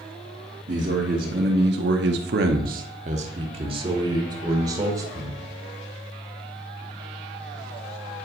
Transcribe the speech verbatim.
These are his enemies or his friends, as he conciliates or insults them.